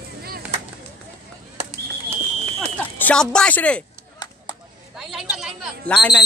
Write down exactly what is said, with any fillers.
शाबाश रे। Line line line